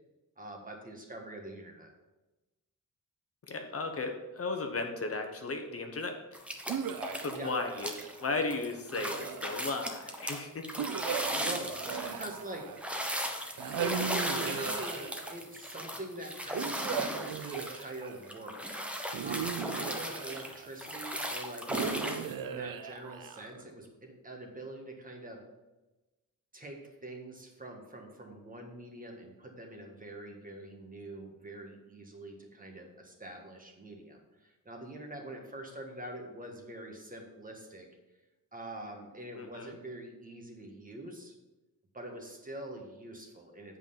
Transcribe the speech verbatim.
um, at the discovery of the internet? Yeah, okay. I was invented actually, the internet. But Yeah. why? Why do you say that? Why? Well, because like it's something that changes the entire world. Like electricity, or like in that general sense, it was an an ability to kind of take things from from from one medium and put them in a very very new, very easily to kind of establish medium. Now the internet, when it first started out, it was very simplistic, um and it Mm-hmm. wasn't very easy to use, but it was still useful in its